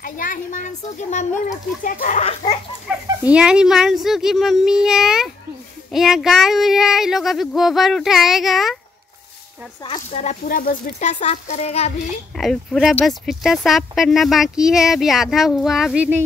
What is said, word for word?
यहाँ हिमांशु की मम्मी में पीछे खड़ा है। यहाँ हिमांशु की मम्मी है, यहाँ गाय हुई है। ये लोग अभी गोबर उठाएगा और साफ करा, पूरा बस बिट्टा साफ करेगा। अभी अभी पूरा बस बिट्टा साफ करना बाकी है, अभी आधा हुआ, अभी नहीं।